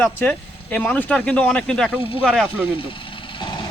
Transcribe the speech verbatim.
যাচ্ছে এই মানুষটার কিন্তু অনেক কিন্তু একটা উপকারে আসলো কিন্তু